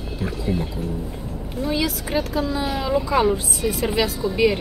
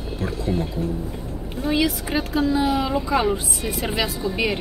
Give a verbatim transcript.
Păi cum acolo? Nu ies, cred că în localuri se servesc cu beri.